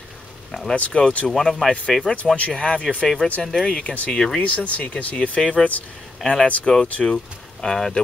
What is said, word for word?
Now let's go to one of my favorites. Once you have your favorites in there, you can see your recents, you can see your favorites, and let's go to uh, the